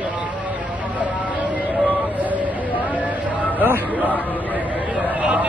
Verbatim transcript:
Ah.